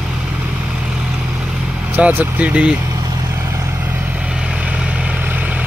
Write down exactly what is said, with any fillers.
चार छत्तीस डी